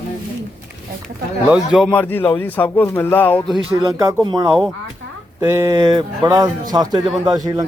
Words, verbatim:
ਲਓ ਜੋ ਮਰਜੀ ਲਓ ਜੀ, ਸਭ ਕੁਝ ਮਿਲਦਾ। ਆਓ ਤੁਸੀਂ ਸ਼੍ਰੀਲੰਕਾ ਘੁੰਮਣ ਆਓ ਤੇ ਬੜਾ ਸਸਤੇ 'ਚ ਬੰਦਾ ਸ਼੍ਰੀਲੰਕਾ